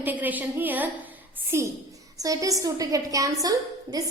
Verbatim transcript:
integration here c. So it is two to get cancelled. This